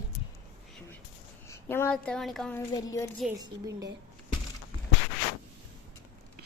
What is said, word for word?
നമ്മളത്തെ കാണിക്കാൻ വലിയൊരു J C B ഉണ്ട്.